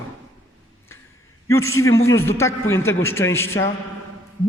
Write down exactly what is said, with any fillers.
I uczciwie mówiąc, do tak pojętego szczęścia